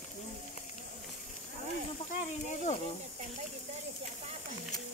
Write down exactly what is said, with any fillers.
Ano pa kaya rin ito?